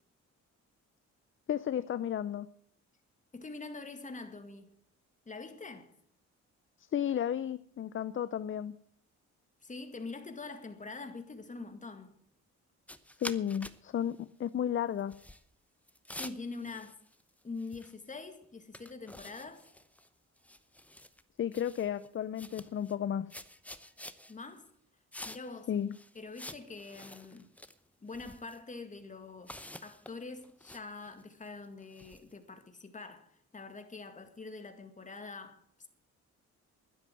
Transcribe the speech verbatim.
¿Qué serie estás mirando? Estoy mirando Grey's Anatomy. ¿La viste? Sí, la vi, me encantó también. ¿Sí? ¿Te miraste todas las temporadas? ¿Viste que son un montón? Sí, son, es muy larga. Sí, tiene unas dieciséis, diecisiete temporadas. Sí, creo que actualmente son un poco más. ¿Más? Mirá vos. Sí, Pero viste que mm, buena parte de los actores ya dejaron de, de participar. La verdad que a partir de la temporada